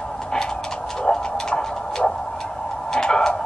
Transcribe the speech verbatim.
(no speech)